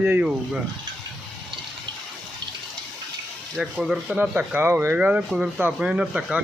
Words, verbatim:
यही होगा, ਜੇ ਕੁਦਰਤ ਨਾਲ ਧੱਕਾ ਹੋਵੇਗਾ ਤੇ ਕੁਦਰਤ ਆਪਣੇ ਨਾਲ ਧੱਕਾ